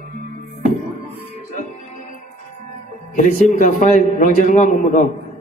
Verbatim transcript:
Kelisim ka five rong jerong ngom mo